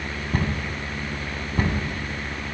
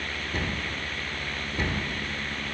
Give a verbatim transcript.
(no speech)